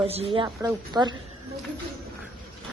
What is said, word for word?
હજી આપણે ઉપર